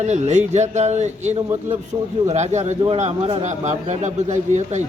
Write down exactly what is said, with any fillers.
અને લઈ જતા એનો મતલબ શું થયું કે રાજા રજવાડા અમારા બાપ દાદા બધા જે હતા એ